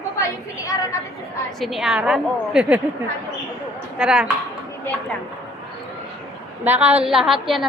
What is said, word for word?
Baba, yung siniaran natin sa saan? Siniaran? Oo. Tara. Baka lahat yan